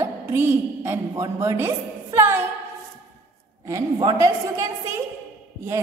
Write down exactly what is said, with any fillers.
tree and one bird is flying. And what else you can see? Yes,